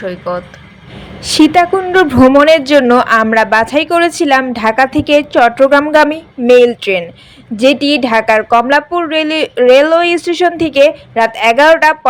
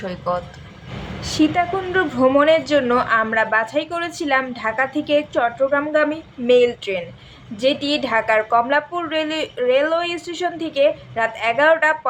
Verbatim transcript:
সৈকত। সীতাকুণ্ড ভ্রমণের জন্য আমরা বাছাই করেছিলাম ঢাকা থেকে চট্টগ্রামগামী মেল ট্রেন, যেটি ঢাকার কমলাপুর রেলওয়ে স্টেশন থেকে রাত এগারোটা